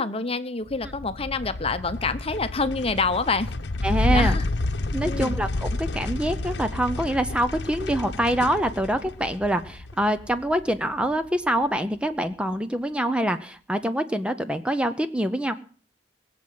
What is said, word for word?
phần đâu nha, nhưng nhiều khi là có một hai năm gặp lại vẫn cảm thấy là thân như ngày đầu á bạn. À, nói chung là cũng cái cảm giác rất là thân, có nghĩa là sau cái chuyến đi Hồ Tây đó là từ đó các bạn, gọi là, ờ, trong cái quá trình ở á phía sau á bạn thì các bạn còn đi chung với nhau hay là ở trong quá trình đó tụi bạn có giao tiếp nhiều với nhau?